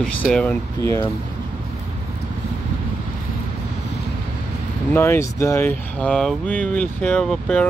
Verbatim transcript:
seven p m Nice day. Uh, we will have a pair